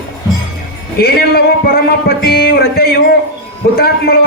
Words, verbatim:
ಏನೆಲ್ಲವೂ ಪರಮ ಪತಿ ವ್ರತೆಯು ಹುತಾತ್ಮರು